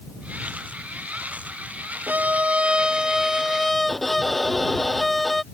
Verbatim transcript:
(no speech)